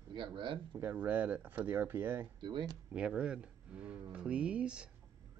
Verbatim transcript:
We got red? We got red for the R P A. Do we? We have red. Mm. Please?